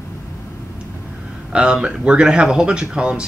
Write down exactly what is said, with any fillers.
Um, we're going to have a whole bunch of columns